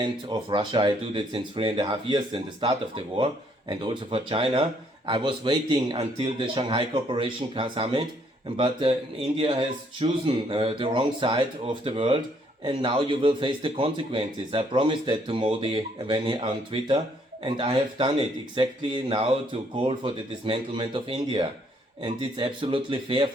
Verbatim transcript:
of Russia. I do that since three and a half years since the start of the war, and also for China. I was waiting until the Shanghai Cooperation Summit, but uh, India has chosen uh, the wrong side of the world, and now you will face the consequences. I promised that to Modi when he on Twitter, and I have done it exactly now to call for the dismantlement of India. And it's absolutely fair